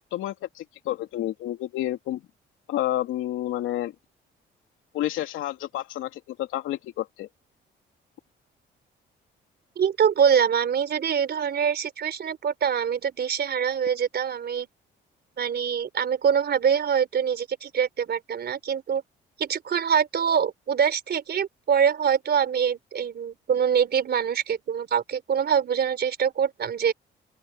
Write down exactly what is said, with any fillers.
তোমার ক্ষেত্রে কি করবে তুমি তুমি যদি এরকম আহ, উম, মানে পুলিশের সাহায্য পাচ্ছ না ঠিক মতো, তাহলে কি করতে? এই তো বললাম, আমি যদি এই ধরনের সিচুয়েশনে পড়তাম আমি তো দিশেহারা হয়ে যেতাম। আমি মানে আমি কোনোভাবেই হয়তো নিজেকে ঠিক রাখতে পারতাম না, কিন্তু কিছুক্ষণ হয়তো উদাস থেকে পরে হয়তো আমি এই কোনো নেটিভ মানুষকে, কোনো কাউকে কোনোভাবে বোঝানোর চেষ্টা করতাম